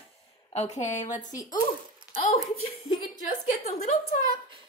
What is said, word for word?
Okay, let's see. Ooh! Oh, you can just get the little tap